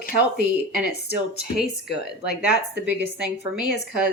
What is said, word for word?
healthy and it still tastes good. Like that's the biggest thing for me, is because